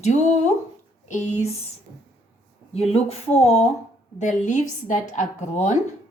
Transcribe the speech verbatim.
Do is you look for the leaves that are grown